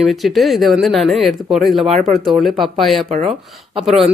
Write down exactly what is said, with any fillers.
வச்சுட்டு இதை வந்து நான் எடுத்து போடுறேன். இதில் வாழைப்பழத்தோல், பப்பாயா பழம், அப்புறம் வந்து